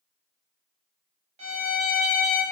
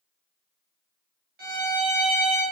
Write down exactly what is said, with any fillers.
(no speech)